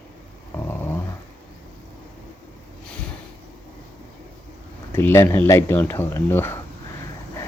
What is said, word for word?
Thì lên hình light don't know.